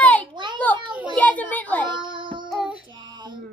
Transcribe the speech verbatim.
Look, he has a mint leg.